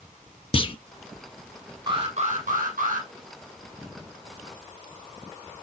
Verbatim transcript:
(no speech)